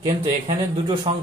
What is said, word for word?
কিন্তু এখানে দুটো সংখ্যা